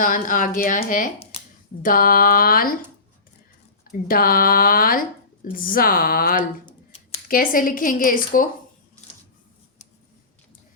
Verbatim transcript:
आ गया है दाल, डाल, जाल। कैसे लिखेंगे इसको?